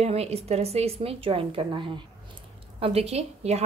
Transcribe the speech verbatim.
हमें इस तरह से इसमें ज्वाइन करना है। अब देखिए यहाँ